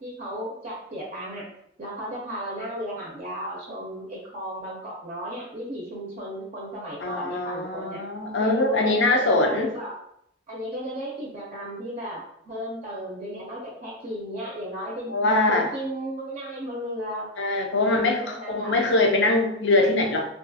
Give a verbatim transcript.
ที่เขาจะเสียตังค์อ่ะแล้วเขาจะพาเรานั่งเรือหางยาวชมไอ้คลองบางกอกน้อยอ่ะวิถีชุมชนคนสมัยก่อนในฝั่งโน้นนะเอออันนี้น่าสนอันนี้ก็จะได้กิจกรรมที่แบบเพิ่มเติมด้วยเนี่ยนอกจากแค่กินเนี้ยอย่างน้อยเป็นว่ากินไม่นั่งบนเรืออ่าเพราะมันไม่คงไม่เคยไปนั่งเรือที่ไหนหรอก